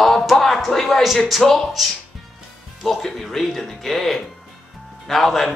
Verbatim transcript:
Oh, Barkley, where's your touch? Look at me reading the game. Now then,